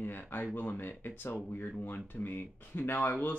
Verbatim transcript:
Yeah, I will admit, it's a weird one to me. Now, I will